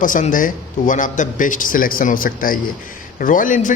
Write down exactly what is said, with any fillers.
पसंद है तो one of the best selection हो सकता है ये। Royal Enfield